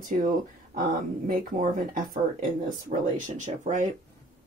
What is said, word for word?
to um, make more of an effort in this relationship, right?